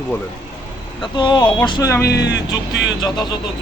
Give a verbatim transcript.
বলেন? এটা তো অবশ্যই আমি যুক্তি যথাযথ